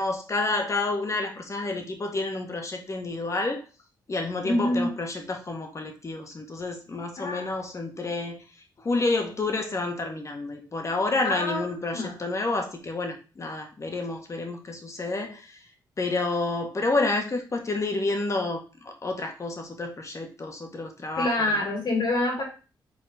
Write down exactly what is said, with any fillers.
cada, cada una de las personas del equipo tienen un proyecto individual y al mismo tiempo uh-huh. tenemos proyectos como colectivos. Entonces, más o menos entre julio y octubre se van terminando. Y por ahora no hay ningún proyecto nuevo, así que bueno, nada, veremos, veremos qué sucede. Pero, pero bueno, es que es cuestión de ir viendo otras cosas, otros proyectos, otros trabajos. Claro, siempre van a